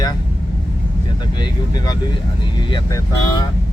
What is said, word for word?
त्या आता गाई घेऊन निघालोय आणि येता येता